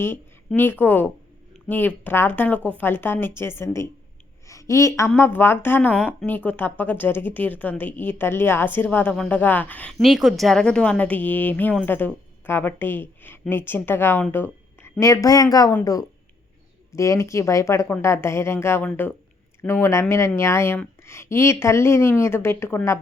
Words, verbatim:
నీకు నీ ప్రార్థనలకు ఫలితాన్ని ఇచ్చేసింది. ఈ అమ్మ వాగ్దానం నీకు తప్పక జరిగి తీరుతుంది. ఈ తల్లి ఆశీర్వాదం ఉండగా నీకు జరగదు అన్నది ఏమీ ఉండదు. కాబట్టి నిశ్చింతగా ఉండు, నిర్భయంగా ఉండు, దేనికి భయపడకుండా ధైర్యంగా ఉండు. నువ్వు నమ్మిన న్యాయం, ఈ తల్లిని మీద పెట్టుకున్న